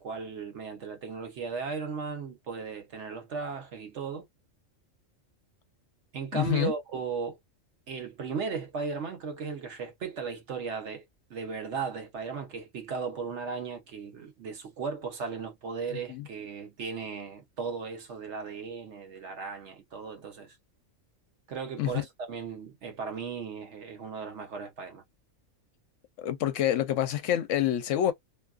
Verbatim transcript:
cual mediante la tecnología de Iron Man puede tener los trajes y todo. En cambio, uh-huh. el primer Spider-Man creo que es el que respeta la historia de, de verdad de Spider-Man, que es picado por una araña, que de su cuerpo salen los poderes, uh-huh. que tiene todo eso del A D N, de la araña y todo. Entonces, creo que por uh-huh. eso también eh, para mí es, es uno de los mejores Spider-Man. Porque lo que pasa es que el, el segundo